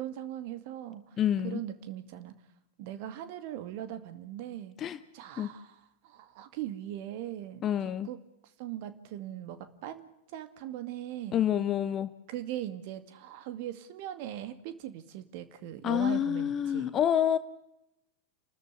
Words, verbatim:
그런 상황에서 그런 음. 느낌 있잖아. 내가 하늘을 올려다봤는데 음. 저기 위에 어. 북극성 같은 뭐가 반짝 한번 해. 어머, 어머, 어머. 그게 이제 저 위에 수면에 햇빛이 비칠 때 그 영화에 보면 아, 있지. 어.